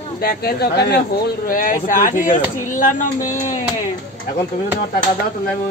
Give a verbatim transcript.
দেখেন দোকানে হোল রয়েছে আগে চিল্লানো মেয়ে। এখন তুমি যদি আমার টাকা দাও তাহলে